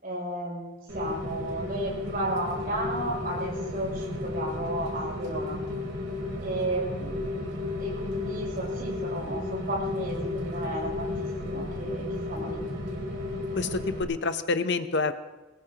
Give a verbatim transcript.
Eh, siamo noi e prima eravamo a Milano, adesso ci troviamo a Verona. E, e quindi so, sì, sono, sono pochi mesi, quindi non è da tantissimo che, che stiamo lì. Questo tipo di trasferimento è